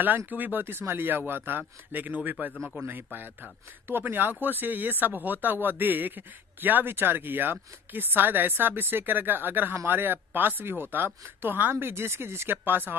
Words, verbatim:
हालांकि वो भी बपतिस्मा लिया हुआ था, लेकिन वो भी परमेश्वर को नहीं पाया था। तो अपनी आंखों से ये सब होता हुआ देख क्या विचार किया कि शायद ऐसा अभिषेक अगर हमारे पास भी होता तो हम भी जिसके जिसके पास